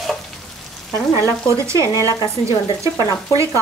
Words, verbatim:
நல்லா கொதிச்சு எண்ணெயெல்லாம் கசிஞ்சு வந்துருச்சு. இப்போ நான் புளி